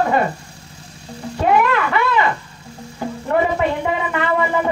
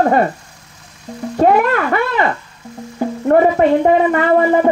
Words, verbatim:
ಕೇಳ ನೋಡ್ರಪ್ಪ ಹಿಂದಗಡೆ ನಾವಲ್ಲ